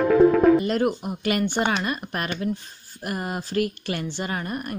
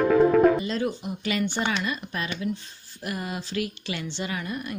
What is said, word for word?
നല്ലൊരു ക്ലെൻസറാണ്, paraben free ക്ലെൻസറാണ്.